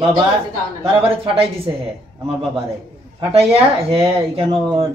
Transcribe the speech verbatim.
বাবা তার বাড়ি ফাটাই দিছে হে আমার বাবারে ফাটাইয়া হে এখানে